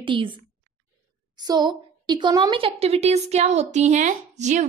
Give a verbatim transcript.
Activities. सो economic activities क्या होती हैं? ये